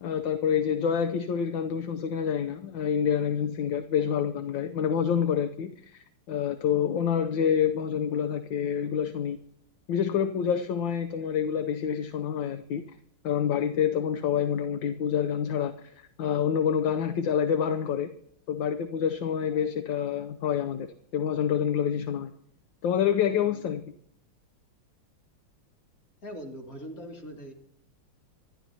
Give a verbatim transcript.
আহ, তারপরে এই যে জয়া কিশোরীর গান তুমি শুনছো কিনা জানি না, ইন্ডিয়ান একজন সিঙ্গার, বেশ ভালো গান গায়, মানে ভজন করে আর কি। আহ, তো ওনার যে ভজনগুলো থাকে ওইগুলো শুনি। বিশেষ করে পূজার সময় তোমার এগুলা বেশি বেশি শোনা হয় আর কি। কারণ বাড়িতে তখন সবাই মোটামুটি পূজার গান ছাড়া আহ, অন্য কোনো গান আর কি চালাইতে বারণ করে। তো বাড়িতে পূজার সময় বেশ এটা হয় আমাদের, যে ভজন টজন গুলো বেশি শোনা হয়। তোমাদেরও কি একই অবস্থা নাকি? হ্যাঁ বন্ধু, ভজন তো আমি শুনে থাকি।